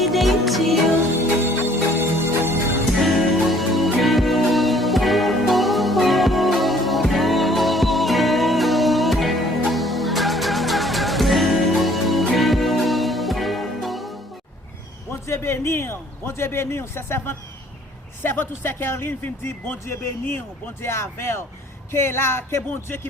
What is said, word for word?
Bon Dieu béni, bon Dieu béni, c'est servant, servant tout ce qui est en ligne, il me dit bon Dieu béni, bon Dieu avec, que là, que bon Dieu qui